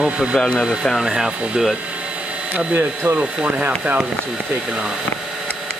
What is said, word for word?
Hopefully about another pound and a half will do it. That'll be a total of four and a half thousand she's taken off.